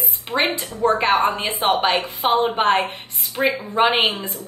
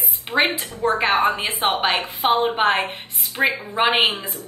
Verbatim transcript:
sprint workout on the assault bike, followed by sprint runnings